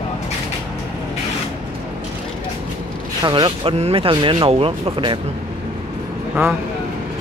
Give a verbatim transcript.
Thân là rất in, mấy thân này nó nù lắm, rất là đẹp luôn đó.